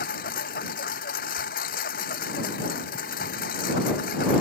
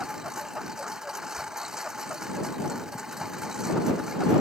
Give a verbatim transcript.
(no speech)